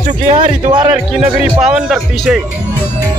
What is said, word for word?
चुके हैं हरिद्वार की नगरी पावन धरती से।